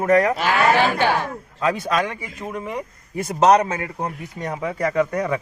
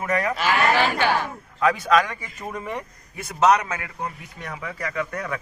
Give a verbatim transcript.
चूड़ है आप। अब इस आयरन के चूड़ में इस बार मैग्नेट को हम बीच में यहाँ पर क्या करते हैं